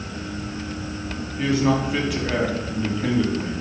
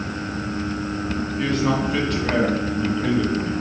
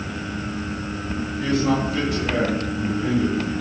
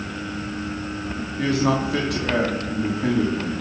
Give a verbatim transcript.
He is not fit to act independently.